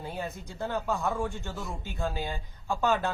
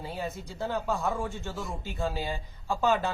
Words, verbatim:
ਨਹੀਂ ਐਸੀ ਜਿੱਦਾਂ ਨਾ ਆਪਾਂ ਹਰ ਰੋਜ਼ ਜਦੋਂ ਰੋਟੀ ਖਾਂਦੇ ਆ ਆਪਾਂ